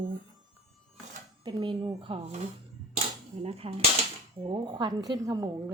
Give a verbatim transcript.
เป็นเมนูของนะคะโอ้ควันขึ้นขโมงเลย